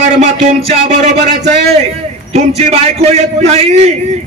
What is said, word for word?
तुमच्या बरोबरच आहे, तुमची बायको येत नाही।